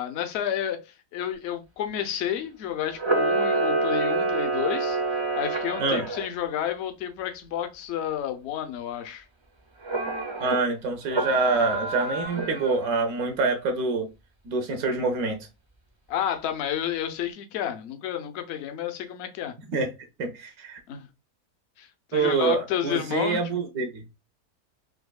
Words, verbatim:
Nessa, eu, eu comecei a jogar tipo, o Play um, Play dois, aí fiquei um é. tempo sem jogar e voltei pro Xbox uh, One, eu acho. Ah, então você já, já nem pegou a, muita época do, do sensor de movimento. Ah, tá, mas eu, eu sei o que, que é. Nunca, nunca peguei, mas eu sei como é que é. Tu jogava com teus irmãos? Tipo... dele.